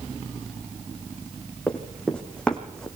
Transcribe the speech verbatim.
(no speech)